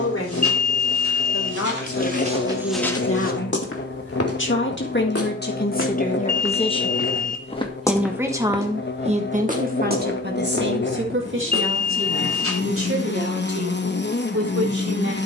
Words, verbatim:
already, though not so years now, tried to bring her to consider their position, and every time he had been confronted by the same superficiality and triviality with which she met